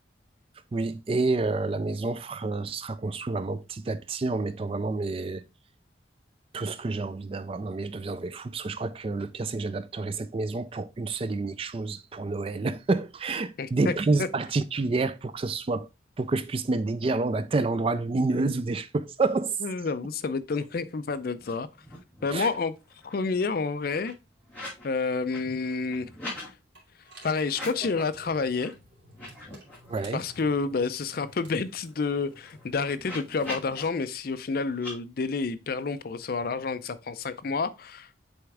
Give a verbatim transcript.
Oui, et heu, la maison fera sera construite vraiment petit à petit en mettant vraiment mes tout ce que j'ai envie d'avoir. Non, mais je deviendrai fou parce que je crois que le pire, c'est que j'adapterai cette maison pour une seule et unique chose, pour Noël. Avec des prises particulières pour que ce soit pour que je puisse mettre des guirlandes à tel endroit lumineuses ou des choses ainsi. J'avoue, ça m'étonnerait pas de toi. Euh, moi, en premier, en vrai, euh, pareil, je continuerai à travailler Ouais, parce que bah, ce serait un peu bête de d'arrêter de plus avoir d'argent, mais si au final le délai est hyper long pour recevoir l'argent et que ça prend cinq mois,